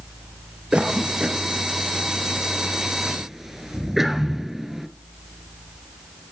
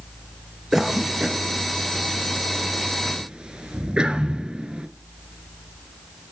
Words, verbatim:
(no speech)